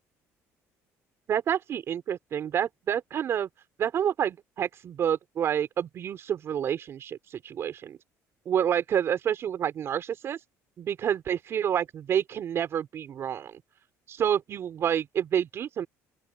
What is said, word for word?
That's actually interesting. That that kind of that's almost like textbook like abusive relationship situations. Where like, cause especially with like narcissists, because they feel like they can never be wrong. So if you like if they do something